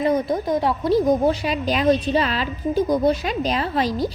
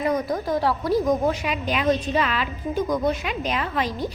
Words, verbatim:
হতো, তো তখনই গোবর সার দেওয়া হয়েছিল, আর কিন্তু গোবর সার দেওয়া হয়নি।